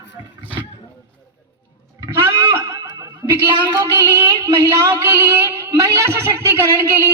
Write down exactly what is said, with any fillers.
हम विकलांगों के लिए, महिलाओं के लिए, महिला सशक्तिकरण के लिए